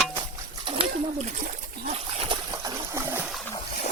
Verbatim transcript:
Hindi sumabot.